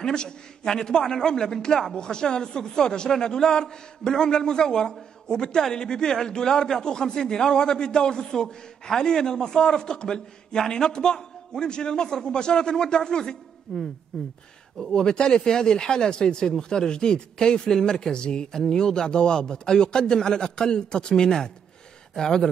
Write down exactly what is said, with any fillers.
يعني مش يعني طبعنا العمله بنتلاعب وخشينا للسوق السوداء شرينا دولار بالعمله المزوره، وبالتالي اللي بيبيع الدولار بيعطوه خمسين دينار وهذا بيتداول في السوق. حاليا المصارف تقبل يعني نطبع ونمشي للمصرف مباشره نودع فلوسي. امم وبالتالي في هذه الحاله سيد سيد مختار الجديد، كيف للمركزي ان يوضع ضوابط او يقدم على الاقل تطمينات عذرا